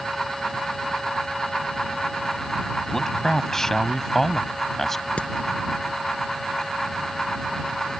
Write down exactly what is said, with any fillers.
What craft shall we follow? Asked